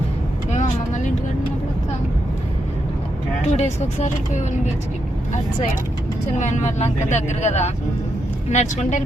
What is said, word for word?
మేము అమ్మమ్మ వాళ్ళ ఇంటికి ఉన్నప్పుడు ఒక టూ డేస్కి ఒకసారి వెళ్ళిపోయేవాళ్ళం బీచ్కి. అటు సైడ్ చిన్న వాళ్ళ అంక దగ్గర కదా, నడుచుకుంటే